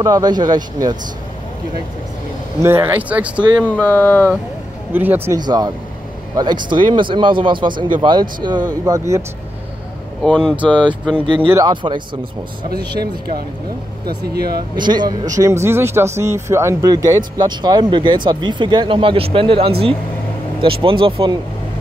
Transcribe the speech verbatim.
oder welche Rechten jetzt? Die Rechtsextremen. Nee, rechtsextrem äh, würde ich jetzt nicht sagen. Weil extrem ist immer sowas, was in Gewalt äh, übergeht. Und äh, ich bin gegen jede Art von Extremismus. Aber Sie schämen sich gar nicht, ne? Dass Sie hier hinkommen. Schämen Sie sich, dass Sie für ein Bill Gates Blatt schreiben? Bill Gates hat wie viel Geld nochmal gespendet an Sie? Der Sponsor von